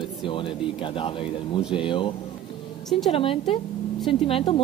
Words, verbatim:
Collezione di cadaveri del museo. Sinceramente, sentimento molto